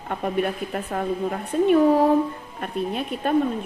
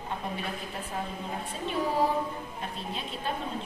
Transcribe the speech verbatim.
Apabila kita selalu murah senyum, artinya kita menunjukkan